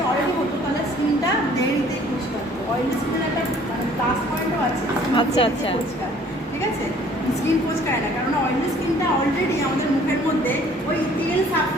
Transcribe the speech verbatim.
Oily হতো তাহলে স্কিনটা দেরিতে পরিষ্কার হতো। অয়েলি স্কিনের একটা প্লাস পয়েন্টও আছে। আচ্ছা আচ্ছা পরিষ্কার, ঠিক আছে, স্কিন পরিষ্কার না, কারণ অয়েলি স্কিনটা অলরেডি আমাদের মুখের মধ্যে ওই তেল সাফ